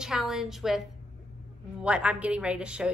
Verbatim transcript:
challenge with what I'm getting ready to show